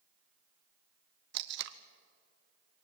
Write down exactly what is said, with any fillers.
(no speech)